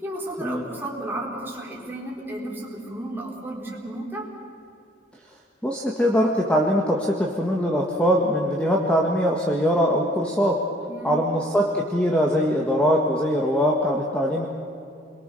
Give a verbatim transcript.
في مصادر أو كورسات بالعربي تشرح إزاي نب- آه، نبسط الفنون للأطفال بشكل ممتع؟ بُصّي، تقدري تتعلمي تبسيط الفنون للأطفال من فيديوهات تعليمية قصيرة أو كورسات على مم. منصات كتيرة زي إدراك وزي رواق للتعليم